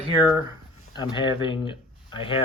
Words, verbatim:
Here I'm having, I have